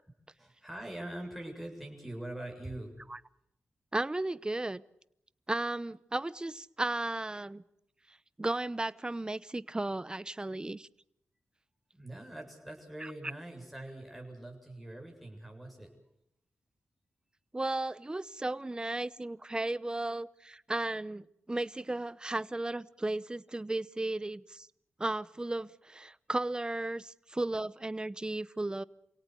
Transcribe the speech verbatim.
Hi, I- I'm pretty good, thank you. What about you? I'm really good. Um, I was just um going back from Mexico actually. No, that's that's very nice. I I would love to hear everything. How was it? Well, it was so nice, incredible, and Mexico has a lot of places to visit. It's uh full of colors, full of energy, full of